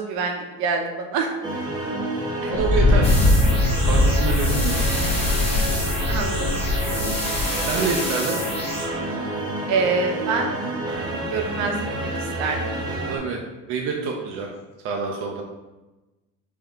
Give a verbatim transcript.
güven gibi geldi bana. Oluyor tabii. Sen ne isterdin? Ee, ben görünmezlik isterdim. Tabii. Gıybet toplayacağım sağdan soldan.